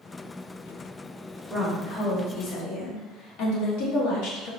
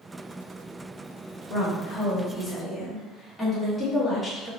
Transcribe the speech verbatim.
Ron, hello, Lisa again. And lifting the latch to the